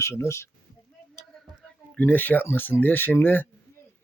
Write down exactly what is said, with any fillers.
Güneş yapmasın diye. Şimdi